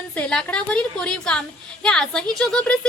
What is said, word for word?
लाकडावरील कोरीव काम हे आजही जगप्रसिद्ध